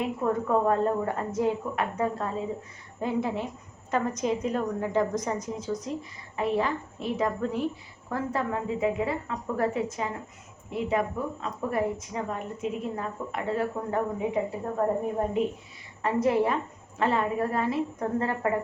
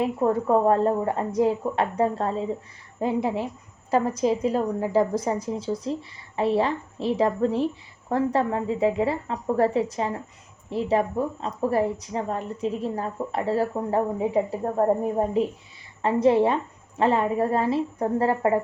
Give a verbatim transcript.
ఏం కోరుకోవాలో కూడా అంజయ్యకు అర్థం కాలేదు. వెంటనే తమ చేతిలో ఉన్న డబ్బు సంచిని చూసి, అయ్యా, ఈ డబ్బుని కొంతమంది దగ్గర అప్పుగా తెచ్చాను. ఈ డబ్బు అప్పుగా ఇచ్చిన వాళ్ళు తిరిగి నాకు అడగకుండా ఉండేటట్టుగా వరం ఇవ్వండి. అంజయ్య అలా అడగగానే తొందరపడ